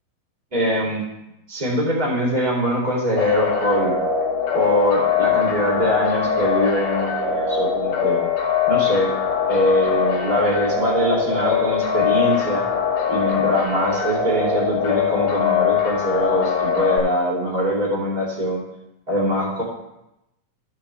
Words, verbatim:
Em, siento que también sería un buen consejero por, por la cantidad de años que viven y eso, como que, no sé, eh, la vejez va relacionada con experiencia y mientras más experiencia tú tienes, como que mejores consejos tú puedes dar, mejores recomendaciones. Además,